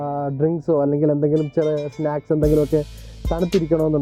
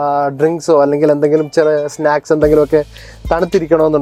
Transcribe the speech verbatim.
ഡ്രിങ്ക്സോ അല്ലെങ്കിൽ എന്തെങ്കിലും ചെറിയ സ്നാക്സ് എന്തെങ്കിലുമൊക്കെ തണുത്തിരിക്കണമെന്നുണ്ട്.